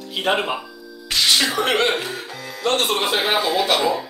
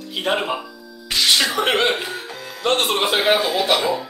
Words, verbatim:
火だるまなんでそれが正解だと思ったの？